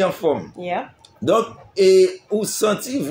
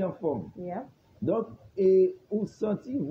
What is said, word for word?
en forme. Yeah. Donc, et ou senti